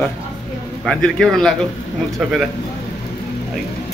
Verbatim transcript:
भान्जीले के गर्नु लाग्यो मुख छोपेर